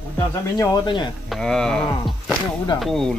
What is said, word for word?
Udang sambil nyoh katanya. Ha. Ha. Tengok udang. Oh.